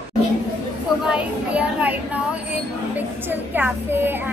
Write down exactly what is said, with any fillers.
So guys, we are right now in Big Chill Cafe.